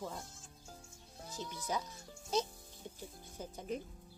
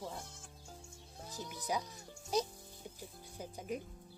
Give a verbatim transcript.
quoi? C'est bizarre. Eh, peut-être ça ta gueule.